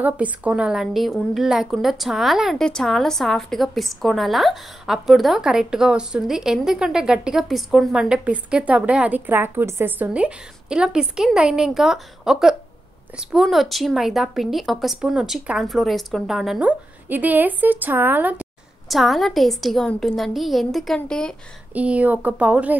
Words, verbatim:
బాగా పిసుకోనాలండి, ఉండ్లు లేకుండా చాలా అంటే చాలా సాఫ్ట్గా పిసుకోనాలా, అప్పుడుదా కరెక్ట్గా వస్తుంది. ఎందుకంటే గట్టిగా పిసుకుంటామంటే పిసికేటప్పుడే అది క్రాక్ విడిసేస్తుంది. ఇలా పిసికింది అయినాక ఒక స్పూన్ వచ్చి మైదా పిండి, ఒక స్పూన్ వచ్చి కార్న్ఫ్లోర్ వేసుకుంటాను. ఇది వేస్తే చాలా చాలా టేస్టీగా ఉంటుందండి. ఎందుకంటే ఈ ఒక పౌడర్